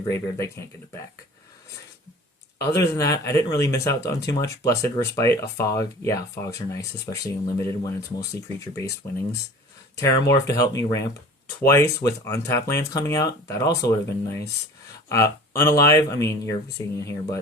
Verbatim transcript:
graveyard, they can't get it back. Other than that, I didn't really miss out on too much. Blessed Respite, a Fog. Yeah, Fogs are nice, especially in Limited when it's mostly creature-based winnings. Terramorph to help me ramp twice with untapped lands coming out. That also would have been nice. Uh, Unalive, I mean, you're seeing it here, but